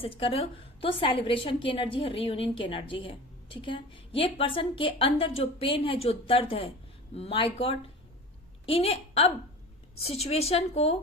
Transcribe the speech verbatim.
Message कर रहे हो तो सेलिब्रेशन की एनर्जी है, रियूनियन की एनर्जी है। ठीक है, ये पर्सन के अंदर जो पेन है, जो दर्द है, माय गॉड, इन्हें अब सिचुएशन को